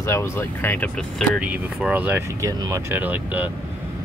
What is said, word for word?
I was like cranked up to thirty before I was actually getting much out of like the